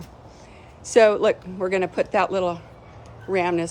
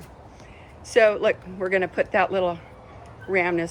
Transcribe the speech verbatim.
So look, we're gonna put that little ramnus